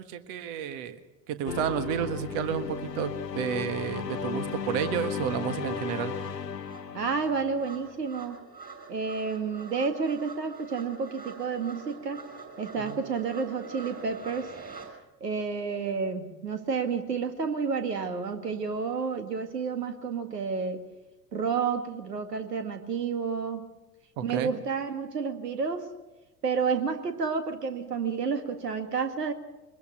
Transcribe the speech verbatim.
Escuché que, que te gustaban los Beatles, así que habla un poquito de, de tu gusto por ellos o la música en general. Ay, vale, buenísimo. Eh, de hecho, ahorita estaba escuchando un poquitico de música. Estaba escuchando Red Hot Chili Peppers. Eh, no sé, mi estilo está muy variado, aunque yo, yo he sido más como que rock, rock alternativo. Ok. Me gustan mucho los Beatles, pero es más que todo porque mi familia lo escuchaba en casa